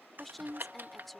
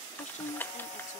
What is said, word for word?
Actions and